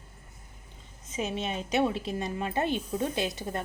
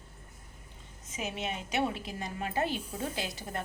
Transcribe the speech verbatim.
సేమియా అయితే ఉడికిందనమాట. ఇప్పుడు టేస్ట్కి